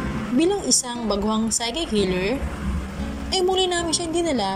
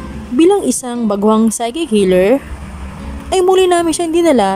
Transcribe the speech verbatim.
Bilang isang baguhang psychic healer, ay muli namin siyang dinala